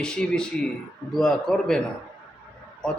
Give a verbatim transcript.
বেশি বেশি দোয়া করবে না।